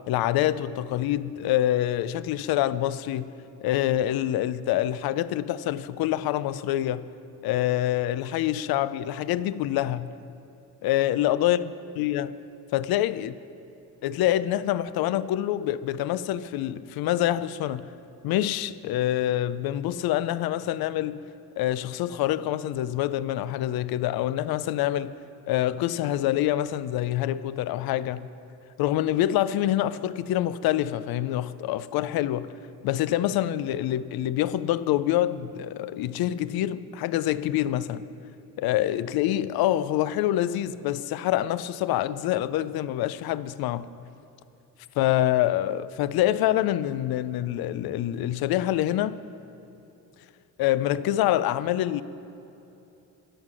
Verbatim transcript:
العادات والتقاليد، آه، شكل الشارع المصري، آه، ال- ال- الحاجات اللي بتحصل في كل حارة مصرية، آه، الحي الشعبي، الحاجات دي كلها، آه، القضايا المصرية. فتلاقي تلاقي ان احنا محتوانا كله ب- بيتمثل في ال- في ماذا يحدث هنا. مش آه، بنبص بقى ان احنا مثلا نعمل آه، شخصيات خارقة مثلا زي سبايدر مان او حاجة زي كده، او ان احنا مثلا نعمل آه، قصة هزلية مثلا زي هاري بوتر او حاجة. رغم ان بيطلع فيه من هنا افكار كتيره مختلفه، فاهمني، وأخت- افكار حلوه. بس تلاقي مثلا اللي, اللي اللي بياخد ضجه وبيقعد آه، يتشهر كتير، حاجه زي الكبير مثلا. آه، تلاقيه اه هو حلو لذيذ، بس حرق نفسه سبع اجزاء لدرجه ان ما بقاش في حد بيسمعه. ف... فتلاقي فعلا ان ان إن ال... ال... ال- الشريحه اللي هنا آه، مركزه على الاعمال